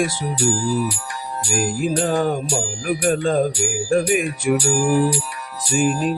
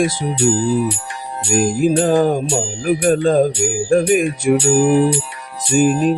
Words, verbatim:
వేసుడు వేయి నామాలు గల వేద వేద్యుడు శ్రీని